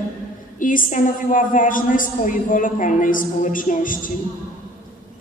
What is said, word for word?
i stanowiła ważne spoiwo lokalnej społeczności.